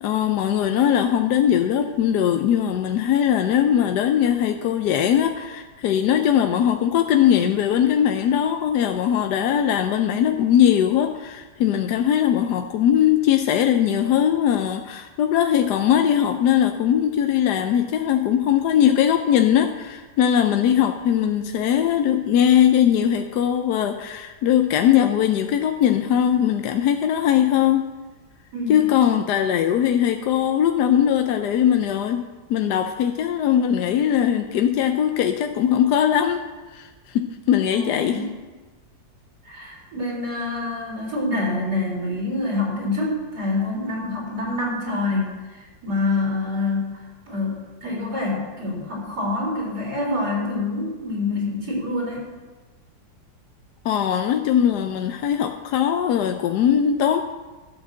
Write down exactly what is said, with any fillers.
Ờ, mọi người nói là hông đến dự lớp cũng được, nhưng mà mình thấy là nếu mà đến nghe thầy cô giảng á, thì nói chung là bọn họ cũng có kinh nghiệm về bên cái mảng đó, có nghĩa là bọn họ đã làm bên mảng đó cũng nhiều á, thì mình cảm thấy là bọn họ cũng chia sẻ được nhiều thứ. Mà lúc đó thì còn mới đi học nên là cũng chưa đi làm, thì chắc là cũng không có nhiều cái góc nhìn á, nên là mình đi học thì mình sẽ được nghe cho nhiều thầy cô và được cảm nhận về nhiều cái góc nhìn hơn, mình cảm thấy cái đó hay hơn. Chứ còn tài liệu thì thầy cô lúc nào cũng đưa tài liệu cho mình rồi, mình đọc thì chắc là mình nghĩ là kiểm tra cuối kỳ chắc cũng không khó lắm. Mình nghĩ vậy. Bên uh, nói chung để để với người học kiến trúc thầy một năm học năm năm trời mà uh, thầy có vẻ kiểu học khó, kiểu vẽ vời thứ mình mình chịu luôn đấy. Ờ, nói chung là mình thấy học khó rồi cũng tốt